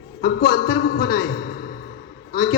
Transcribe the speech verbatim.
हमको अंतर्मुख होना है। आंखें